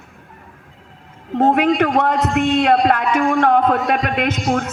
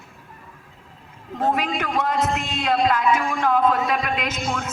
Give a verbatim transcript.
Moving towards the uh, platoon of Uttar Pradesh Purv